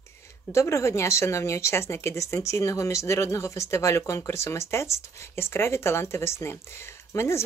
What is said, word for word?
Доброго дня, шановні учасники дистанційного міжнародного фестивалю конкурсу мистецтв «Яскраві таланти весни». Мене